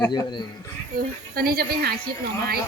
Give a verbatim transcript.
เยอะเลยตอนนี้จะไปหาคลิปหน่อไม้